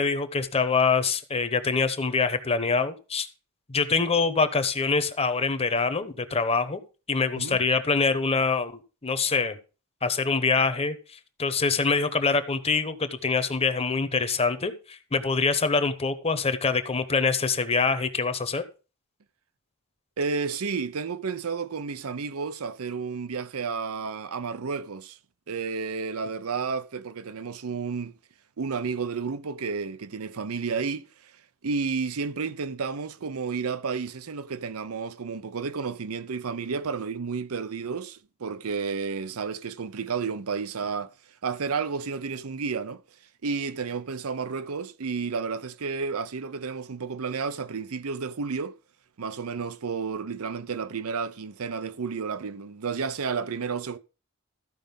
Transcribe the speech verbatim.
dijo que estabas, eh, ya tenías un viaje planeado. Yo tengo vacaciones ahora en verano de trabajo y me Ujú. gustaría planear una, no sé, hacer un viaje. Entonces él me dijo que hablara contigo, que tú tenías un viaje muy interesante. ¿Me podrías hablar un poco acerca de cómo planeaste ese viaje y qué vas a hacer? Eh, sí, tengo pensado con mis amigos hacer un viaje a, a Marruecos. Eh, la verdad, eh, porque tenemos un, un amigo del grupo que, que tiene familia ahí y siempre intentamos como ir a países en los que tengamos como un poco de conocimiento y familia para no ir muy perdidos, porque sabes que es complicado ir a un país a, a hacer algo si no tienes un guía, ¿no? Y teníamos pensado Marruecos y la verdad es que así lo que tenemos un poco planeado es a principios de julio, más o menos por literalmente la primera quincena de julio, la prim- ya sea la primera o segunda